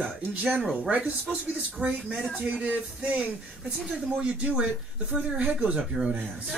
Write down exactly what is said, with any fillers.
in general, right? Because it's supposed to be this great meditative thing, but it seems like the more you do it, the further your head goes up your own ass.